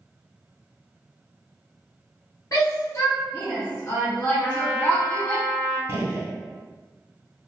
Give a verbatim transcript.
Mister Penis, I'd like to route you in.